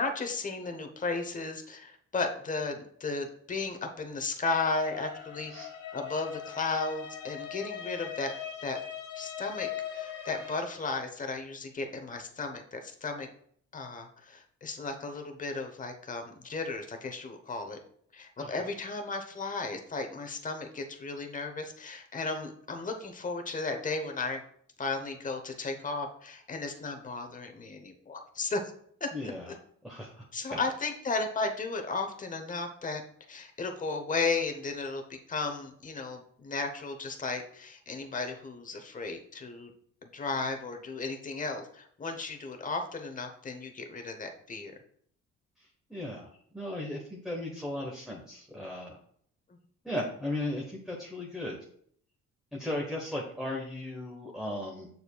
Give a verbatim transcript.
Not just seeing the new places, but the the being up in the sky, actually above the clouds, and getting rid of that that stomach, that butterflies that I usually get in my stomach. That stomach, uh, it's like a little bit of like um, jitters, I guess you would call it. Of every time I fly, it's like my stomach gets really nervous, and I'm I'm looking forward to that day when I finally go to take off, and it's not bothering me anymore. So. Yeah. So I think that if I do it often enough that it'll go away and then it'll become, you know, natural, just like anybody who's afraid to drive or do anything else. Once you do it often enough, then you get rid of that fear. Yeah. No, I, I think that makes a lot of sense. Uh, yeah, I mean, I, I think that's really good. And so I guess like, are you, um,